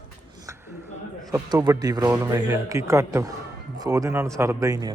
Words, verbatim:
ਸਭ ਤੋਂ ਵੱਡੀ ਪ੍ਰੋਬਲਮ ਇਹ ਹੈ ਕਿ ਘੱਟ ਉਹਦੇ ਨਾਲ ਸਰਦਾ ਹੀ ਨਹੀਂ।